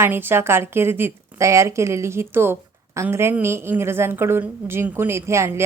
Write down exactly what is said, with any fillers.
राणीच्या कारकिर्दीत तयार केलेली ही तोफ आंग्र्यांनी इंग्रजांकडून जिंकून येथे आणली